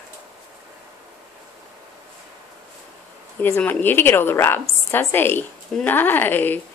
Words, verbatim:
He doesn't want you to get all the rubs, does he? No.